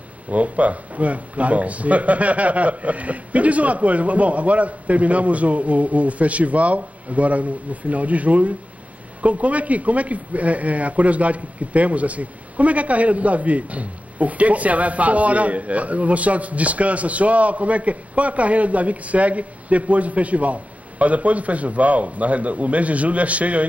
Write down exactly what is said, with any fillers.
Opa! É, claro que sim. Me diz uma coisa, bom, agora terminamos o, o, o festival, agora no, no final de julho. Como, como é que, como é que é, é, a curiosidade que, que temos, assim, como é que é a carreira do Davi? O que, que você vai fazer? Fora, é. Você descansa só? Como é que, qual é a carreira do Davi que segue depois do festival? Mas depois do festival, na realidade, o mês de julho é cheio ainda.